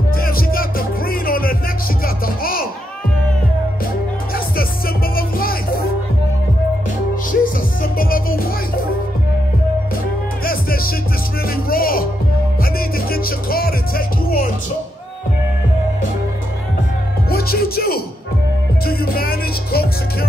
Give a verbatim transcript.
Damn, she got the green on her neck. She got the R. That's the symbol of life. She's a symbol of a wife. That's that shit that's really raw. I need to get your card and take you on tour. What you do? Do you manage Coke Security?